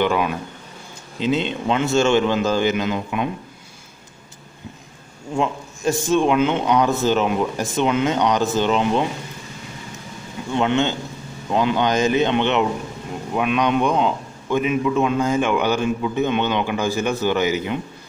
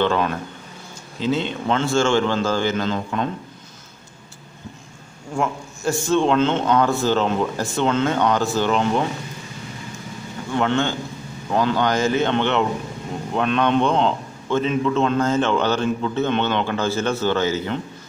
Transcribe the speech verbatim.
Zero ആണ്. ഇനി one zero വരുമ്പോൾ എന്താ വരുന്നത് നോക്കണം. എസ് വണ്ണും ആറ് സീറോ ആകുമ്പോൾ എസ് വണ്ണ് ആറ് സീറോ ആകുമ്പോൾ വണ്ണ് ആയാൽ നമുക്ക് വൺ ആകുമ്പോൾ ഒരു ഇൻപുട്ട് വൺ ആയാലും അതർ ഇൻപുട്ട് നമുക്ക് നോക്കേണ്ട ആവശ്യമില്ല, സീറോ ആയിരിക്കും.